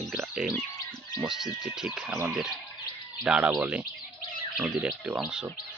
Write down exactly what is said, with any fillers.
এই মসজিদটি ঠিক আমাদের ডাঁড়া বলে নদীর একটি অংশ।